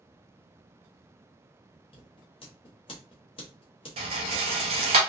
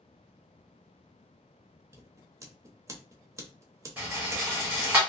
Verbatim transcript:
(no speech)